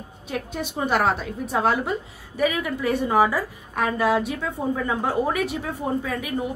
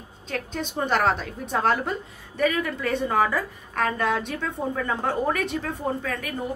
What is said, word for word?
Check చేసుకున్న తర్వాత if it's available then you can place an order. And GPay PhonePe number only GPay PhonePe అండి, no